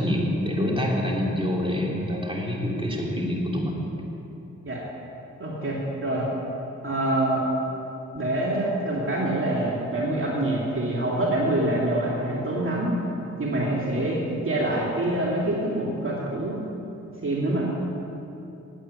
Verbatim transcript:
gì để đối tác người ta nhìn vô để người ta thấy được cái sự chuyên nghiệp của tụi mình. Dạ, ok rồi. À, để thêm một cái nữa là bản quyền âm nhạc thì hầu hết bản quyền là đều anh Hoàng Tuấn nắm, nhưng mà em sẽ chia lại cái mấy cái tiết mục coi thử xem nếu mà